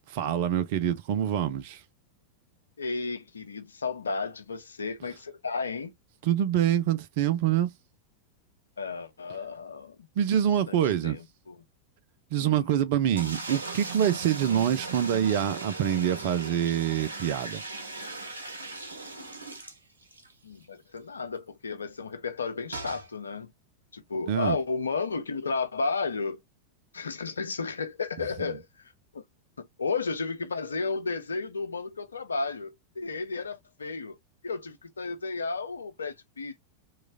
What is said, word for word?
Fala, meu querido, como vamos? Ei, querido, saudade de você. Como é que você tá, hein? Tudo bem, quanto tempo, né? Ah, ah, Me diz uma bastante coisa, tempo. diz uma Hum. coisa pra mim. O que que vai ser de nós quando a I A aprender a fazer piada? Não vai ser nada, porque vai ser um repertório bem chato, né? Tipo, ah, É, o humano que no trabalho. Hoje eu tive que fazer o desenho do humano que eu trabalho. E ele era feio. E eu tive que desenhar o Brad Pitt.